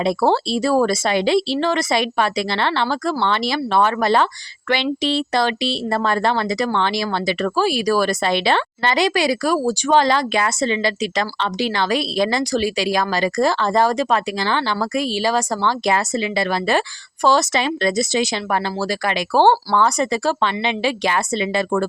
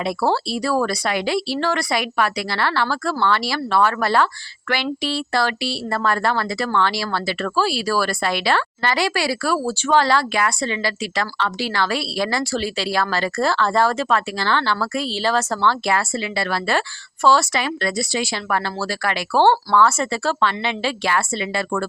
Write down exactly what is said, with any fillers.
கிடைக்கும். இது ஒரு சைடு. இன்னொரு சைடு பார்த்தீங்கன்னா நமக்கு மானியம் நார்மலாக டுவெண்ட்டி தேர்ட்டி இந்த மாதிரி தான் வந்துட்டு மானியம் வந்துட்டு இருக்கும். இது ஒரு சைடு. நிறைய பேருக்கு உஜ்வாலா கேஸ் சிலிண்டர் திட்டம் அப்படின்னாவே என்னன்னு சொல்லி தெரியாமல் இருக்கு. அதாவது பார்த்தீங்கன்னா நமக்கு இலவசமாக கேஸ் சிலிண்டர் வந்து ஃபர்ஸ்ட் டைம் ரெஜிஸ்ட்ரேஷன் பண்ணும் போது கிடைக்கும். மாசத்துக்கு பன்னெண்டு கேஸ் சிலிண்டர் கொடுப்பாங்க.